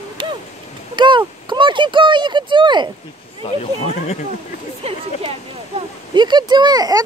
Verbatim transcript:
Go. Come on, keep going. You can do it. You can do it.